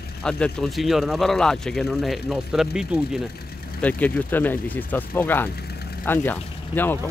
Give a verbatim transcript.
ha detto un signore una parolaccia che non è nostra abitudine, perché giustamente si sta sfogando. Andiamo, andiamo con